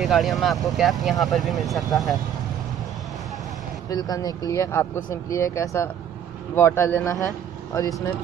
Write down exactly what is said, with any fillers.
गाड़ियों में आपको कैप यहाँ पर भी मिल सकता है। फिल करने के लिए आपको सिंपली एक ऐसा वाटर लेना है और इसमें